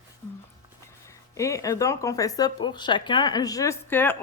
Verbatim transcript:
Et donc, on fait ça pour chacun jusqu'à